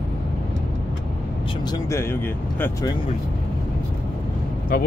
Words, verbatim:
첨성대 여기 조형물